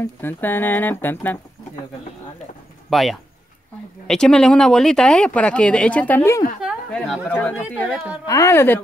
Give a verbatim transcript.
Vaya. Échemele una bolita a ella para que eche también. Ah, la de